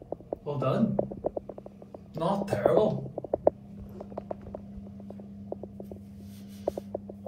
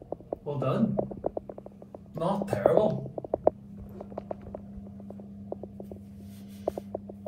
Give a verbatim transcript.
Well done. Not terrible.